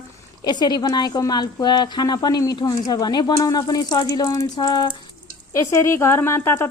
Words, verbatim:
यसरी बनाएको मालपुवा खान पनि मिठो हुन्छ भने बनाउन पनि सजिलो हुन्छ। यसरी घरमा तातो